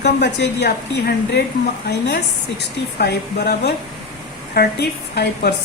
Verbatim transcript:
कम बचेगी आपकी hundred minus sixty five बराबर थर्टी फाइव परसेंट।